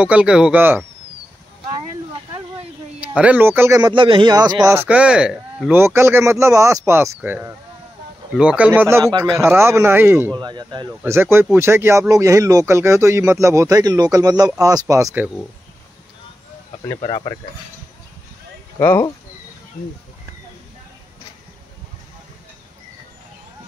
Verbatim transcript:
Local के होगा? Local हो भैया। अरे लोकल के मतलब यहीं आस पास के, लोकल के मतलब आस पास के, लोकल मतलब खराब नहीं। जैसे कोई पूछे कि आप लोग यहीं लोकल के हो तो ये मतलब होता है कि लोकल मतलब आस पास के हो, अपने बराबर के का हो।